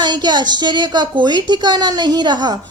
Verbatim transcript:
कि आश्चर्य का कोई ठिकाना नहीं रहा।